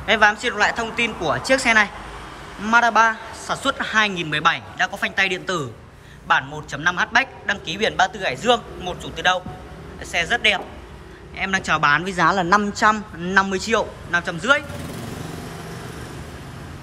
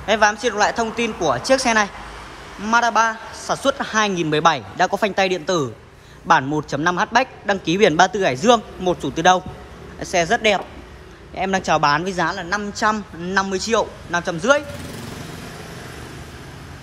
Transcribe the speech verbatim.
Đây, và em xin đọc lại thông tin của chiếc xe này. Mazda ba sản xuất hai nghìn mười bảy, đã có phanh tay điện tử, bản một chấm năm hatchback, đăng ký biển ba mươi tư Hải Dương, một chủ từ đâu. Xe rất đẹp. Em đang chào bán với giá là năm trăm năm mươi triệu, năm trăm rưỡi.